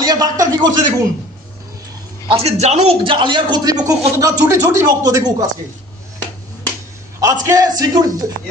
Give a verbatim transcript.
Alia doctor কি করছে দেখুন, আজকে জানুক যে আলিয়ার কর্তৃপক্ষ কতটা ছোটি ছোটি ভক্ত, দেখুক আজকে আজকে সিকিউরিটি